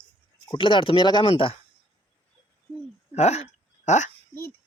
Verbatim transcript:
कुठलं झाड तुम्ही याला काय म्हणता? हा हा